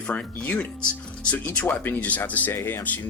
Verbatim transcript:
different units. So each weapon, you just have to say, hey, I'm shooting